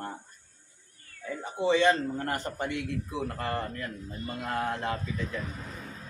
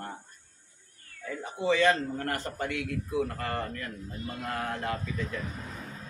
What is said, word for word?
Ay, ako yan, mga nasa paligid ko, naka, ano yan, may mga lapida dyan.